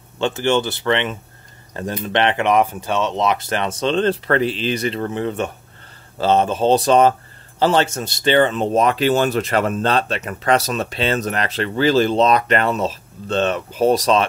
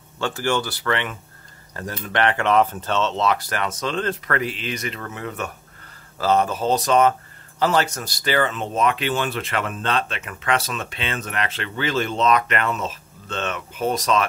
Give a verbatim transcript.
let go of the spring, and then back it off until it locks down. So it is pretty easy to remove the uh, the hole saw. Unlike some Starrett and Milwaukee ones, which have a nut that can press on the pins and actually really lock down the, the hole saw